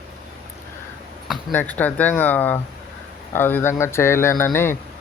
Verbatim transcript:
next అయితే ఇంకా ఆ విధంగా చేయలేనని